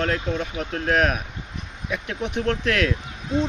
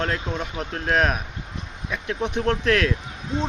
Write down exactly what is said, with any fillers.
ওয়ালাইকুম রহমতুল্লাহ। একটা কথা বলতে